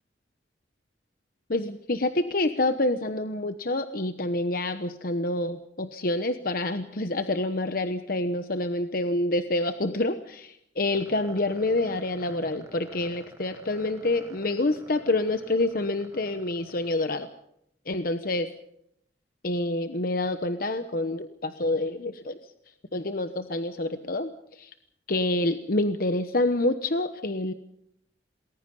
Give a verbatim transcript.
Pues fíjate que he estado pensando mucho y también ya buscando opciones para pues hacerlo más realista y no solamente un deseo a futuro, el cambiarme de área laboral, porque en la que estoy actualmente me gusta, pero no es precisamente mi sueño dorado. Entonces, eh, me he dado cuenta con el paso de pues, los últimos dos años sobre todo, que me interesa mucho el